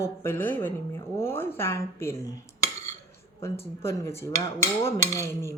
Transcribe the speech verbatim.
ตบไปเลยวันนี้แม่โอ้ยสร้างเปลี่ยนเพิ่นเพิ่นก็สิว่าโอ้แม่ใหญ่นี่